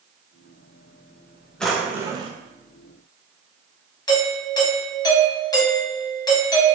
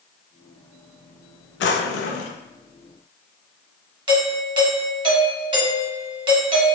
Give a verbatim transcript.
(no speech)